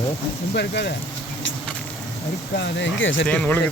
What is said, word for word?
ரொம்ப இருக்காத இருக்காத எங்கே சரி